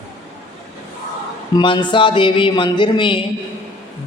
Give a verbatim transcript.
मनसा देवी मंदिर में